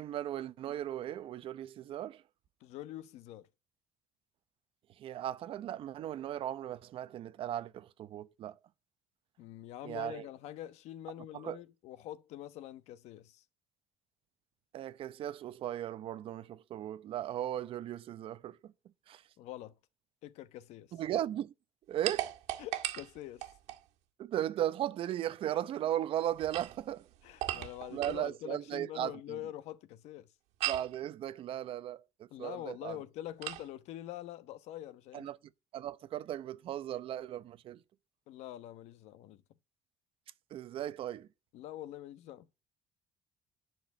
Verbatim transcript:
مانويل نوير وايه وجوليوس سيزار. جوليوس سيزار. هي اعتقد لا، مانويل نوير عمري ما سمعت ان اتقال عليه اخطبوط، لا. مم، يا عم اقول لك يعني على حاجه، شيل مانويل اعتقد نوير وحط مثلا كاسياس. آه، كاسياس قصير برضه مش اخطبوط، لا هو جوليوس سيزار. غلط، ايكر كاسياس. بجد؟ ايه؟ كاسياس. انت انت بتحط لي اختيارات في الاول غلط يا لا. انا بعد لا كده لا، قلت لك السؤال ده شيل مانويل يتعدل نوير وحط كاسياس. بعد اذنك. لا لا لا، لا السؤال ده والله يتعدل. قلت لك، وانت اللي قلت لي لا لا ده قصير مش انا هينفع. افتك... انا افتكرتك بتهزر، لا لما شلته. لا لا ماليش دعوه، ماليش دعوه. ازاي طيب؟ لا والله ماليش دعوه.